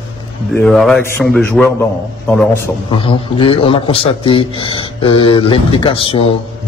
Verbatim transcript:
de la réaction des joueurs dans, dans leur ensemble. Uh-huh. On a constaté euh, l'implication